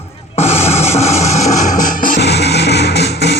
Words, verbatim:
(no speech)